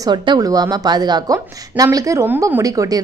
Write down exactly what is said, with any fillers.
சொட்டை உழுவாம பாதுகாக்கும். நம்மளுக்கு ரொம்ப முடி கொட்டி